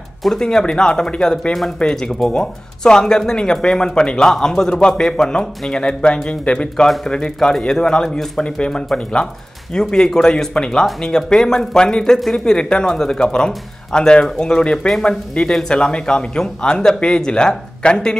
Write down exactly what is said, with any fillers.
கொடுத்தீங்க அப்படின்னா ஆட்டோமேட்டிக்காக அது பேமெண்ட் பேஜுக்கு போகும். ஸோ அங்கேருந்து நீங்கள் பேமெண்ட் பண்ணிக்கலாம். ஐம்பது ரூபா பே பண்ணணும். நீங்கள் net banking, debit card, credit card எது வேணாலும் யூஸ் பண்ணி பேமெண்ட் பண்ணிக்கலாம். யூபிஐ கூட யூஸ் பண்ணிக்கலாம். நீங்கள் பேமெண்ட் பண்ணிவிட்டு திருப்பி ரிட்டர்ன் வந்ததுக்கப்புறம் அந்த உங்களுடைய பேமெண்ட் டீட்டெயில்ஸ் எல்லாமே காமிக்கும். அந்த பேஜில் கண்டினியூ